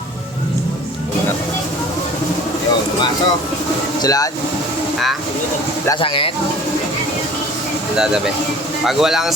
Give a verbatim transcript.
Ingat. Yo, masok. Sulod? Ha? Lasangit? Dadabi. Pag walang